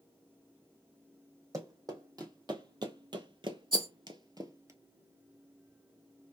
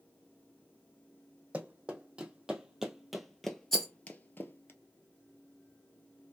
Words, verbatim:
(no speech)